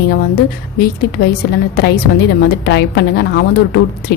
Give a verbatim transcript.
நீங்கள் வந்து weekly twice இல்லைன்னா த்ரைஸ் வந்து இதை மாதிரி ட்ரை பண்ணுங்கள். நான் வந்து ஒரு டூ த்ரீ